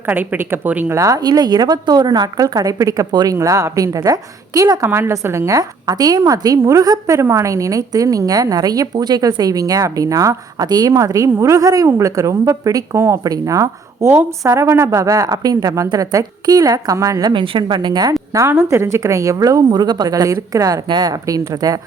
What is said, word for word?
கடைபிடிக்க போறீங்களா இல்லை இருபத்தோரு நாட்கள் கடைபிடிக்க போறீங்களா அப்படின்றத கீழே கமெண்ட்ல சொல்லுங்க. அதே மாதிரி முருகப்பெருமானை நினைத்து நீங்க நிறைய பூஜைகள் செய்வீங்க அப்படின்னா, அதே மாதிரி முருகரை உங்களுக்கு ரொம்ப பிடிக்கும் அப்படின்னா ஓம் சரவண பவ அப்படின்ற மந்திரத்தை கீழே கமெண்ட்ல மென்ஷன் பண்ணுங்க. நானும் தெரிஞ்சுக்கிறேன் எவ்வளவு முருக பக்தர்கள் இருக்கிறாருங்க அப்படின்றத.